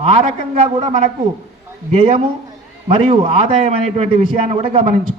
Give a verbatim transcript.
ఆ రకంగా కూడా మనకు వ్యయము మరియు ఆదాయం అనేటువంటి విషయాన్ని కూడా గమనించుకోవాలి.